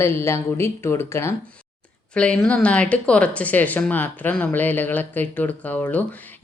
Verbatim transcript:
എല്ലാം കൂടി ഇട്ട് കൊടുക്കണം. ഫ്ലെയിം നന്നായിട്ട് കുറച്ച ശേഷം മാത്രം നമ്മൾ ഇലകളൊക്കെ ഇട്ട് കൊടുക്കാവുള്ളൂ.